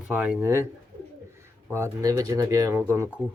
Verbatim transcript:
Fajny, ładny, będzie na białym ogonku.